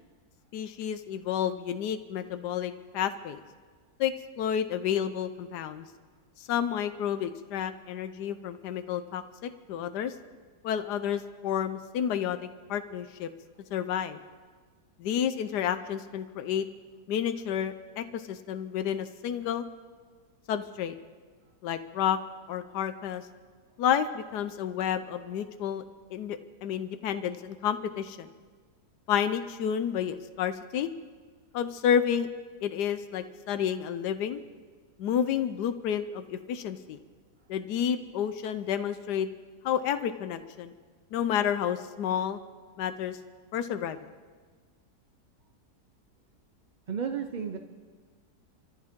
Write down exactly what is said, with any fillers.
Species evolve unique metabolic pathways to exploit available compounds. Some microbes extract energy from chemical toxic to others, while others form symbiotic partnerships to survive. These interactions can create miniature ecosystem within a single substrate, like rock or carcass. Life becomes a web of mutual ind- I mean, dependence and competition, finely tuned by its scarcity. Observing it is like studying a living, moving blueprint of efficiency. The deep ocean demonstrates how every connection, no matter how small, matters for survival. Another thing that